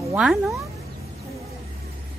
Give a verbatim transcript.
One, no?